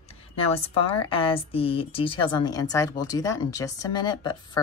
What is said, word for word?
Now, as far as the details on the inside, we'll do that in just a minute, but first,